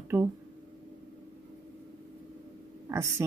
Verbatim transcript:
assim.